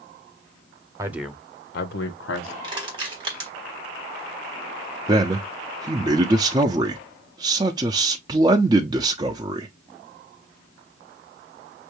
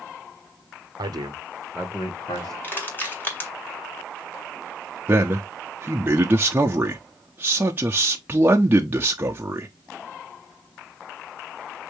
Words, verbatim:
I do. I've been impressed. Then he made a discovery. Such a splendid discovery.